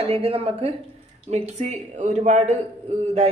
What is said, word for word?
അല്ലെങ്കിൽ നമുക്ക് മിക്സി ഒരുപാട് ഇതായി